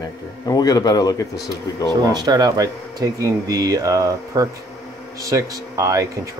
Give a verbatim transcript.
And we'll get a better look at this as we go along. So we're going to start out by taking the uh, PERC six I control.